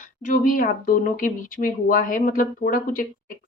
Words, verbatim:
जो भी आप दोनों के बीच में हुआ है, मतलब थोड़ा कुछ एक